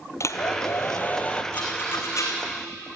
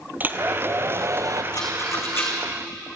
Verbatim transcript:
(no speech)